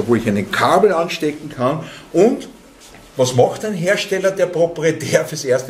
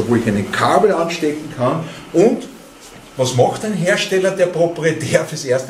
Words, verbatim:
wo ich ein Kabel anstecken kann. Und was macht ein Hersteller, der proprietär fürs erste